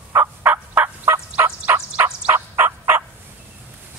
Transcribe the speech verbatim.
(no speech)